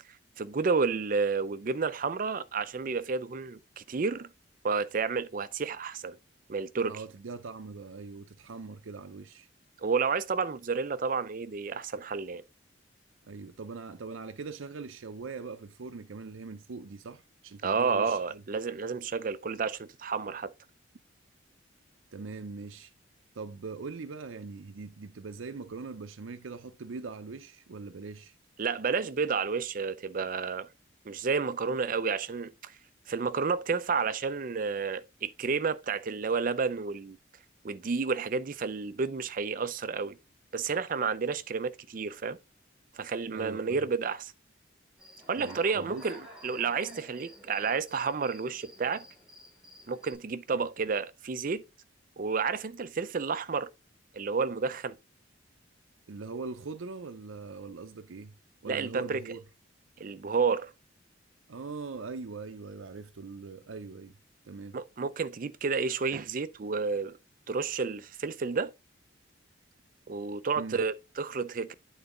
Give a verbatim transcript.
في الجودة وال... والجبنة الحمراء عشان بيبقى فيها دهون كتير، وهتعمل وهتسيح أحسن من اه التركي. تديها طعم بقى، ايوه، وتتحمر كده على الوش. ولو عايز طبعا موتزاريلا طبعا ايه دي أحسن حل يعني. ايوه. طب انا طب انا على كده شغل الشوايه بقى في الفرن كمان، اللي هي من فوق دي، صح؟ عشان تديها وش اه اه، كده. لازم لازم تشغل كل ده عشان تتحمر حتى. تمام ماشي. طب قول لي بقى، يعني دي دي بتبقى زي المكرونه البشاميل كده، احط بيضه على الوش ولا بلاش؟ لا بلاش بيض على الوش، تبقى مش زي المكرونة قوي. عشان في المكرونة بتنفع علشان آه، الكريمة بتاعت اللي هو اللبن وال... والدقيق والحاجات دي، فالبيض مش هيأثر قوي. بس هنا احنا ما عندناش كريمات كتير، فاهم؟ فخل ما- ايوه من غير فاهم. بيض احسن. اقول لك اه طريقة، طب ممكن بص. لو, لو عايز تخليك، لو عايز تحمر الوش بتاعك، ممكن تجيب طبق كده فيه زيت. وعارف انت الفلفل الاحمر اللي هو المدخن؟ اللي هو الخضره ولا ولا قصدك ايه؟ لا، ولا اللي هو البابريكا، البهور؟ البهار. اه ايوه ايوه ايوه عرفته ال... ايوه ايوه. تمام. م- ممكن تجيب كده ايه شوية زيت وترش الفلفل ده، وتقعد امم. ت- تخلط هيك